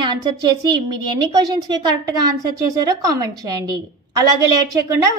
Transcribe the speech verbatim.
Answer చేసి మీరు ఎన్ని క్వశ్చన్స్ కి కరెక్ట్ గా ఆన్సర్ చేశారో కామెంట్ చేయండి. అలాగే లేట్ చేయకుండా